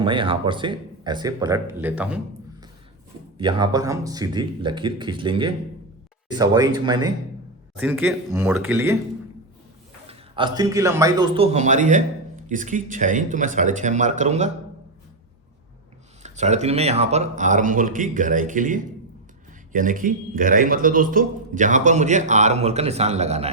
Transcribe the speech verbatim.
मैं यहाँ पर से ऐसे पलट लेता हूँ। यहाँ पर हम सीधी लकीर खींच लेंगे। सवा इंच मैंने आस्तीन के मोड़ के लिए। आस्तीन की लंबाई दोस्तों हमारी है इसकी छः इंच, तो मैं साढ़े छः मार्क करूँगा। साढ़े तीन में यहाँ पर आर्म होल की गहराई के लिए, यानी कि गहराई मतलब दोस्तों जहाँ पर मुझे आर्म होल का निशान लगाना है।